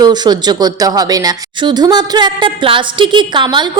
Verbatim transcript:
সহ্য করতে হবে না। শুধুমাত্র একটা প্লাস্টিকই কামাল